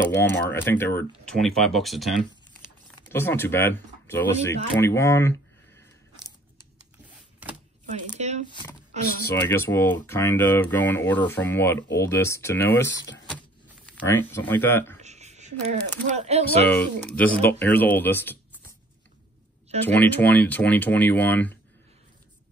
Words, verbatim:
at Walmart. I think they were twenty-five bucks a tin. That's not too bad. So let's see, twenty-one. twenty-two. So I guess we'll kind of go in order from what? Oldest to newest? Right? Something like that? Sure. Well, it so looks this is the, here's the oldest. twenty twenty to twenty twenty-one.